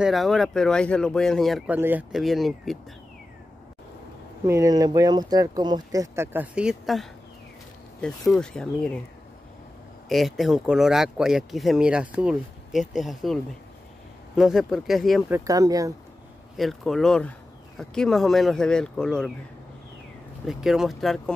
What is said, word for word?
ahora, pero ahí se los voy a enseñar cuando ya esté bien limpita. Miren, les voy a mostrar cómo está esta casita de sucia. Miren, este es un color aqua y aquí se mira azul. Este es azul, ¿ve? No sé por qué siempre cambian el color. Aquí más o menos se ve el color, ¿ve? Les quiero mostrar cómo